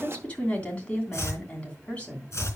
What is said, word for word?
Difference between identity of man and of person.